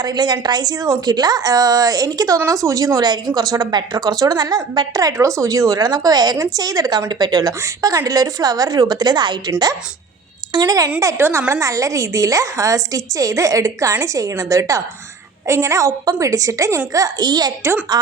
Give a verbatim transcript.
അറിയില്ല, ഞാൻ ട്രൈ ചെയ്ത് നോക്കിയിട്ടില്ല. എനിക്ക് തോന്നുന്നത് സൂചി നൂലായിരിക്കും കുറച്ചുകൂടെ ബെറ്റർ, കുറച്ചുകൂടെ നല്ല ബെറ്റർ ആയിട്ടുള്ള സൂചി നൂലാണ്. നമുക്ക് വേഗം ചെയ്തെടുക്കാൻ വേണ്ടി പറ്റുമല്ലോ. ഇപ്പോൾ കണ്ടില്ല, ഒരു ഫ്ലവർ രൂപത്തിൽ ഇതായിട്ടുണ്ട്. അങ്ങനെ രണ്ടറ്റവും നമ്മൾ നല്ല രീതിയിൽ സ്റ്റിച്ച് ചെയ്ത് എടുക്കുകയാണ് ചെയ്യണത് കേട്ടോ. ഇങ്ങനെ ഒപ്പം പിടിച്ചിട്ട് നിങ്ങൾക്ക് ഈ അറ്റവും